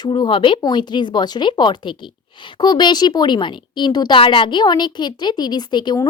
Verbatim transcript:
শুরু হবে পঁয়ত্রিশ বছরের পর থেকে, খুব বেশি পরিমাণে, কিন্তু তার আগে অনেক ক্ষেত্রে তিরিশ থেকে